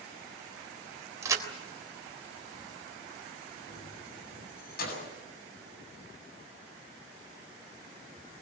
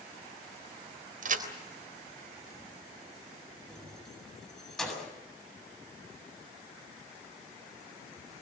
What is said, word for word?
(no speech)